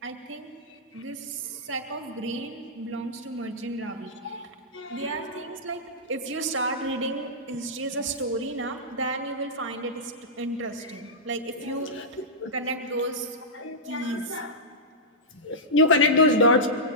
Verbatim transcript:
I think this sack of grain belongs to Merchant Ravi. They are things like if you start reading history as a story now, then you will find it is interesting. Like if you connect those keys. You connect those dots.